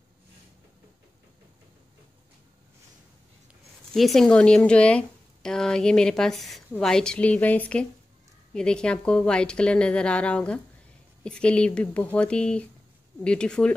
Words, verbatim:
ये सिंगोनियम जो है आ, ये मेरे पास वाइट लीव है इसके। ये देखिए आपको वाइट कलर नज़र आ रहा होगा। इसके लीव भी बहुत ही ब्यूटीफुल